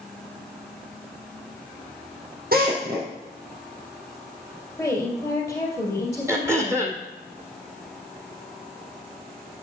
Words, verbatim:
Pray inquire carefully into the matter.